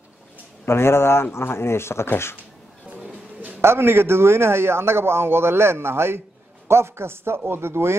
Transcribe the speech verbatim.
dhalinyarada macnaha inay shaqo ka hesho amniga dadweynaha iyo annagaba aan wada leenahay qof kasta oo dadweyne